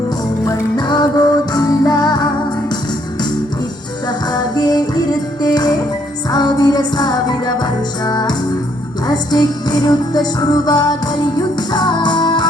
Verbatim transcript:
ಇತ್ತ ಹಾಗೆ ಇರುತ್ತೆ ಸಾವಿರ ಸಾವಿರ ವರ್ಷ ಪ್ಲಾಸ್ಟಿಕ್ ವಿರುದ್ಧ ಶುರುವಾಗಲಿ ಯುದ್ಧ.